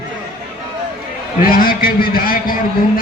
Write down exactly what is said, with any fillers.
यहाँ के विधायक और गुंडा